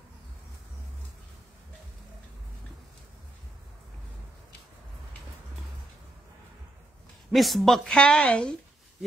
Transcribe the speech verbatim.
Miss Buckay.